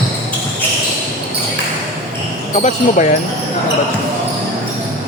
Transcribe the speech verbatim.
Kabatch mo ba yan? Kabatch mo.